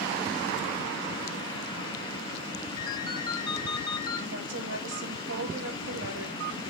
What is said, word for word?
That's a nice and folding up the letter.